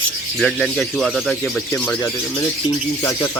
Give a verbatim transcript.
Blood line का issue आता था कि बच्चे मर जाते थे। मैंने तीन तीन चार चार